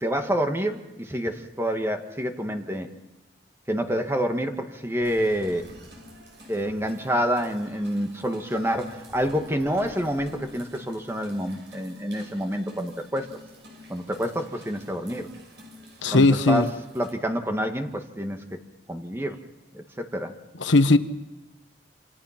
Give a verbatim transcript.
te vas a dormir y sigues todavía, sigue tu mente que no te deja dormir porque sigue eh, enganchada en, en solucionar algo que no es el momento que tienes que solucionar el mom en, en ese momento cuando te acuestas. Cuando te acuestas, pues tienes que dormir. Cuando sí, estás sí. platicando con alguien, pues tienes que convivir, etcétera. Sí, sí.